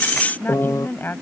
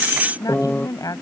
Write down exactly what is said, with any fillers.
Not even an